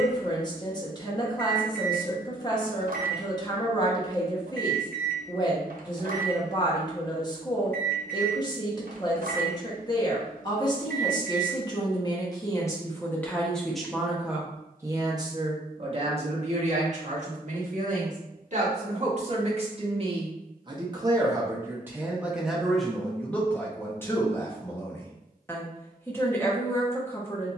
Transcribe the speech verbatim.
for instance, attend the classes of a certain professor until the time arrived to pay their fees. When, deserting in a body to another school, they would proceed to play the same trick there. Augustine had scarcely joined the Manichaeans before the tidings reached Monica. He answered, O damsel of beauty, I am charged with many feelings. Doubts and hopes are mixed in me. I declare, Hubbard, you're tanned like an aboriginal, and you look like one too, laughed Maloney. And he turned everywhere for comfort